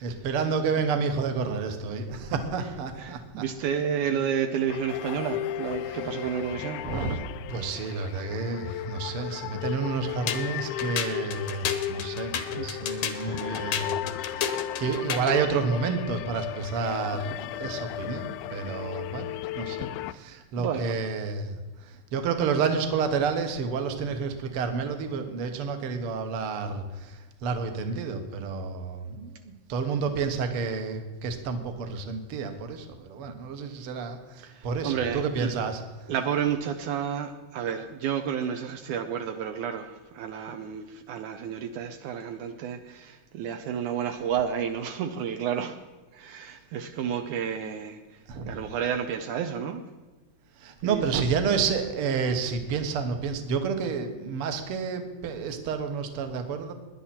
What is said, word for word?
Esperando que venga mi hijo de correr estoy. ¿Viste lo de Televisión Española? ¿Qué pasó con Eurovisión? Pues sí, la verdad que, no sé, se meten en unos jardines que, no sé, que, que igual hay otros momentos para expresar esa opinión, pero bueno, no sé. Lo bueno. que yo creo que los daños colaterales igual los tiene que explicar Melody, de hecho no ha querido hablar largo y tendido, pero todo el mundo piensa que, que está un poco resentida por eso, pero bueno, no sé si será por eso. Hombre, ¿tú qué piensas? La pobre muchacha, a ver, yo con el mensaje estoy de acuerdo, pero claro, a la, a la señorita esta, a la cantante, le hacen una buena jugada ahí, ¿no? Porque claro, es como que a lo mejor ella no piensa eso, ¿no? No, pero si ya no es, eh, si piensa, no piensa, yo creo que más que estar o no estar de acuerdo,